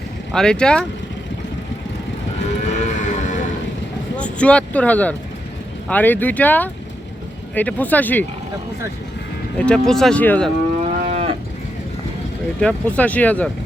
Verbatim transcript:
আর এটা চুয়াত্তর হাজার। আর এই দুইটা এটা পঁচাশি, এটা পঁচাশি হাজার, এটা পঁচাশি হাজার।